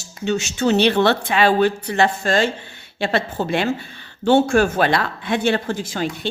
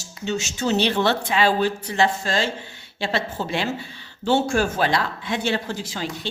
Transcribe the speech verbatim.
شتو نغلط تعاود لا فeuille, il y a pas de problème. Donc euh, voilà, هذه la production écrite.